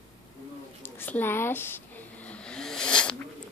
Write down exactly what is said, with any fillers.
slash